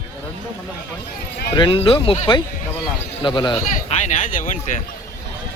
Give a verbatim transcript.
రెండు ముప్పై డబల్ ఆరు ఆయన